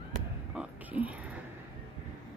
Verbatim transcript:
Okay.